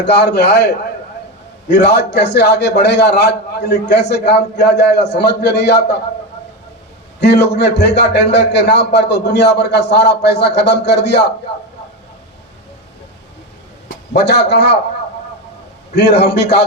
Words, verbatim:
सरकार में आए कि राज्य कैसे आगे बढ़ेगा, राज्य के लिए कैसे काम किया जाएगा, समझ में नहीं आता कि लोग ने ठेका टेंडर के नाम पर तो दुनिया भर का सारा पैसा खत्म कर दिया, बचा कहां। फिर हम भी